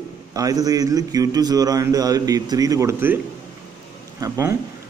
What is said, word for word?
ആദ്യത്തെ സ്റ്റേജിൽ Q to zero ആയതുകൊണ്ട് അത് ഡി ത്രീയിൽ കൊടുത്ത്. അപ്പം